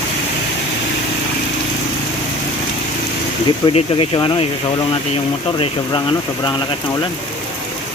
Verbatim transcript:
Hindi pwede ito guys yung ano, isusulong natin yung motor eh, sobrang ano, sobrang lakas ng ulan.